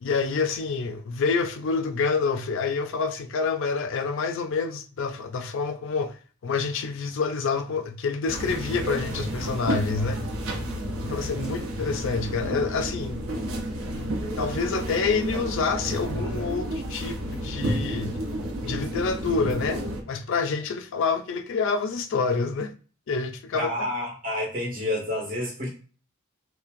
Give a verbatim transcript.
E aí, assim, veio a figura do Gandalf, aí eu falava assim, caramba, era, era mais ou menos da, da forma como, como a gente visualizava, que ele descrevia pra gente os personagens, né? Então, assim, muito interessante, cara. Assim, talvez até ele usasse algum outro tipo de, de literatura, né? Mas pra gente ele falava que ele criava as histórias, né? E a gente ficava... Ah, ah entendi. Às vezes